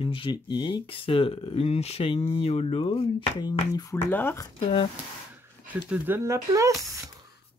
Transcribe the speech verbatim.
une G X, une Shiny Holo, une Shiny Full Art. Je te donne la place.